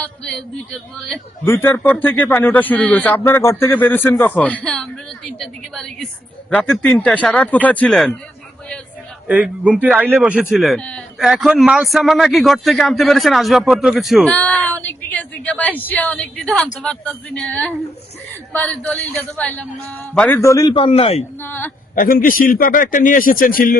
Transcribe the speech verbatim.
দুইটার পর থেকে পানি ওঠা শুরু করেছে। আপনারা ঘর থেকে বেরোচ্ছেন কখন? রাতের তিনটা। সারা রাত কোথায় ছিলেন? এই গুমটির আইলে বসেছিলেন। এখন মাল সামানা কি ঘর থেকে আনতে পেরেছেন? আসবাবপত্র কিছু? বাড়ির দলিল পান নাই? এখন কি শিল্পাটা একটা নিয়ে এসেছেন?